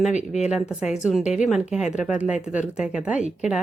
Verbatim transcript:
వేలంత size ఉండేవి మనకి హైదరాబాద్లో అయితే దొరుకుతాయి కదా. ఇక్కడ